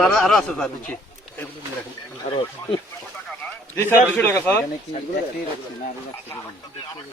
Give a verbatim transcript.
আরো আরো আছে স্যার নিচে এগুলো নিয়ে রাখুন আরো জি স্যার দুশো টাকা স্যার একটি রাখছি না আরো রাখছি